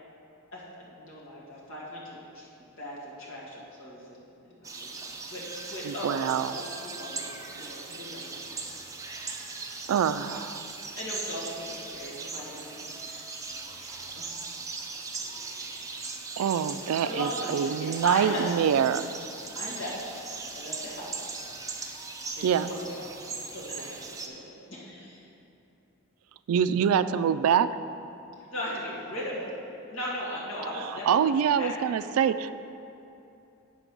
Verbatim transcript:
I, I know like about five hundred bags of trash of clothes and, and with, with all Wow. Ah. And it was also Oh, that is a nightmare. I'm back. That's the house. They Yeah. close close the night. You you had to move back? No, I had to get rid of it. No, no, I- no, I was never Oh moving yeah, I was back. gonna say